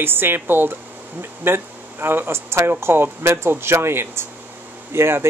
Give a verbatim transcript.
They sampled a title called Mental Giant. Yeah, they